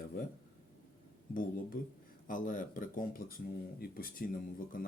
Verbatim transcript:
Було би, але при комплексному і постійному виконанні